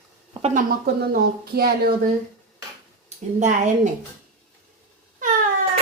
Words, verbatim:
അപ്പം നമുക്കൊന്ന് നോക്കിയാലോ അത് എന്തായെന്നേ.